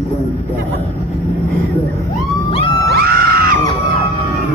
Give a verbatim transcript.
One, five, six.